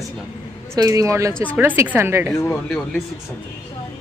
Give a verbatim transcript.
So ఇది model వచ్చేసి కూడా సిక్స్ హండ్రెడ్.